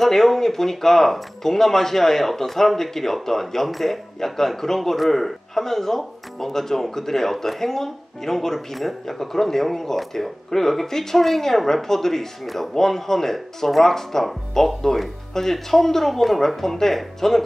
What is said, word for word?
내용이 보니까 동남아시아의 어떤 사람들끼리 어떤 연대? 약간 그런 거를 하면서 뭔가 좀 그들의 어떤 행운? 이런 거를 비는 약간 그런 내용인 것 같아요. 그리고 여기 피처링의 래퍼들이 있습니다. 원헌넷, 소락스타, 버크노이. 사실 처음 들어보는 래퍼인데 저는